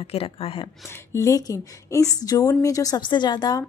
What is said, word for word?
के रखा है। लेकिन इस जोन में जो सबसे ज़्यादा